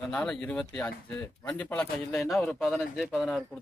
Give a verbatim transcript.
அதனால இருபத்தி அஞ்சு. வண்டி பழக்கம் இல்லைன்னா ஒரு பதினஞ்சு பதினாறு கொடுத்து